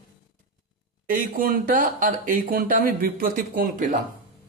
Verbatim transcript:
এই কোণটা আর এই কোণটা আমি বিপ্রতীপ কোণ পেলাম।